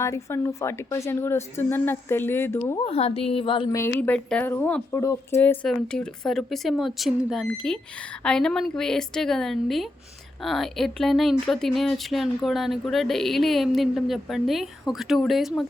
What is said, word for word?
ఆ refund forty percent కూడా వస్తుందని నాకు తెలియదు. అది వాళ్ళు మెయిల్ పెట్టారు, అప్పుడు ఓకే సెవెంటీ ఫైవ్ రూపీస్ ఏమో వచ్చింది దానికి. అయినా మనకి వేస్టే కదండి, ఎట్లయినా ఇంట్లో తినేయచ్చులే అనుకోవడానికి కూడా డైలీ ఏం తింటాం చెప్పండి. ఒక టూ డేస్ మాకు